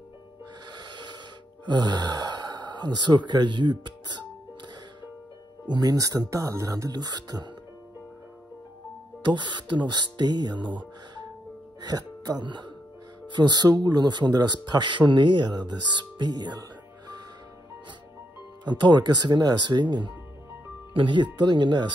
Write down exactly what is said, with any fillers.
Han suckar djupt och minns den dallrande luften. Doften av sten och hettan från solen och från deras passionerade spel. Han torkar sig vid näsvingen men hittar ingen näsving.